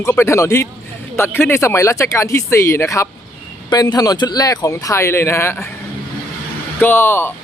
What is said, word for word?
ก็เป็นถนนที่ตัดขึ้นในสมัยรัชกาลที่สี่นะครับเป็นถนนชุดแรกของไทยเลยนะฮะก็